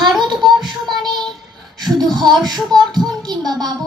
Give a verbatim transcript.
ভারতবর্ষ মানে শুধু হর্ষবর্ধন কিংবা বাবু